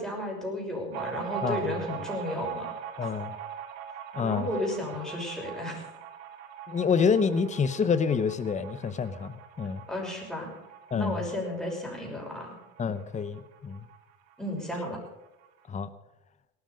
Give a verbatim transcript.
家外都有嘛，然后对人很重要嘛。嗯嗯，然后我就想到是水了。你我觉得你你挺适合这个游戏的，你很擅长。嗯。呃，是吧？嗯、那我现在再想一个了。嗯，可以。嗯嗯，想好了。好。